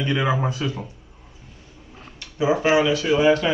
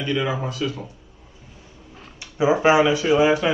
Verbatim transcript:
get it off my system. Cause I found that shit last night.